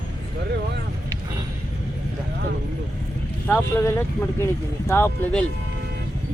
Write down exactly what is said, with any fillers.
top level ಎಷ್ಟು ಮಾಡ್ಕೊಂಡಿದ್ದೀನಿ, top level